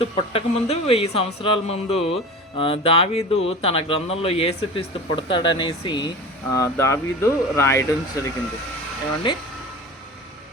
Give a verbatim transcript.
పుట్టక ముందు వెయ్యి సంవత్సరాల ముందు దావీదు తన గ్రంథంలో యేసుక్రీస్తు పుడతాడనేసి దావీదు రాయడం జరిగింది. ఏమండి,